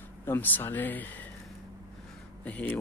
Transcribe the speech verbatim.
ለምሳሌ ይሄ